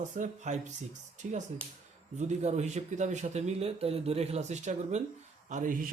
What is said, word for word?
আছে five six. ঠিক আছে, যদি কারো হিসাব কিতাবের সাথে মিলে তাহলে ধরে খেলার চেষ্টা করবেন। আর এই